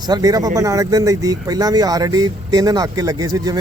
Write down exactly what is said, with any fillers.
sir Dera Baba Nanak ਦੇ ਨਜ਼ਦੀਕ ਪਹਿਲਾਂ ਵੀ ਆਲਰੇਡੀ ਤਿੰਨ ਨਾਕੇ ਲੱਗੇ ਸੀ, ਜਿਵੇਂ